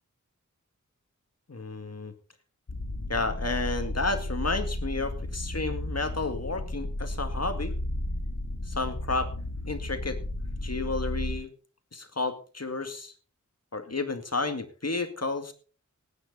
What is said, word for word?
Mm, yeah, and that reminds me of extreme metal working as a hobby. Some craft intricate jewelry, sculptures, or even tiny vehicles